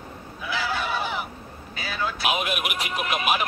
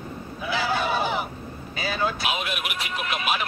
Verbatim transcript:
మామగారి గురించి ఇంకొక మాట